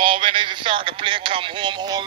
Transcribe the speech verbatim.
Already starting to play Come Home All